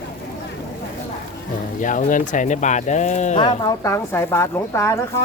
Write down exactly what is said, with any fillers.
อย่าเอาเงินใส่ในบาทเด้อห้ามเอาตังค์ใส่บาทหลวงตานะครับ